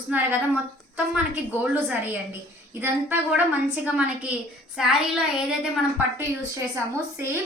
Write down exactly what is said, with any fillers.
చూస్తున్నారు కదా మొత్తం మనకి గోల్డ్ సారీ అండి. ఇదంతా కూడా మంచిగా మనకి శారీలో ఏదైతే మనం పట్టు యూజ్ చేసామో సేమ్